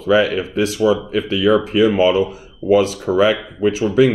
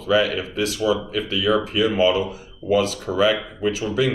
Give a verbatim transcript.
right? If this were, if the European model was correct, which would bring